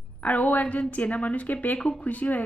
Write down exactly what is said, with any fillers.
আর ও একজন চেনা মানুষকে পেয়ে খুব খুশি হয়ে